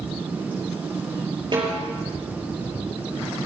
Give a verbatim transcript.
(no speech)